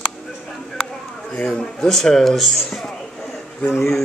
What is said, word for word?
And this has been used